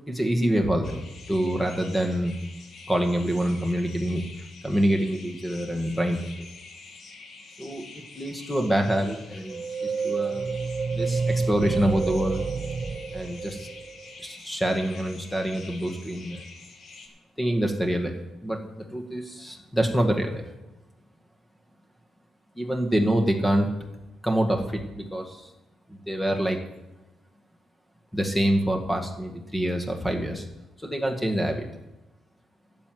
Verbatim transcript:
It's an easy way for them to rather than calling everyone and communicating communicating with each other and trying to play. So it leads to a bad habit and it leads to a this exploration about the world and just sharing I mean staring at the blue screen thinking that's the real life. But the truth is that's not the real life. Even they know they can't come out of it because they were like the same for past maybe three years or five years. So they can't change the habit.